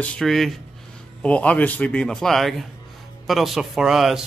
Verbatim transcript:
history will obviously be in the flag, but also for us